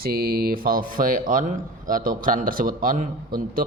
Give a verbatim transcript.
si valve on atau keran tersebut on untuk